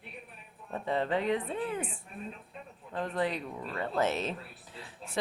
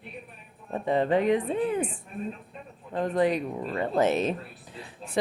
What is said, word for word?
What the heck is this? I was like, really? So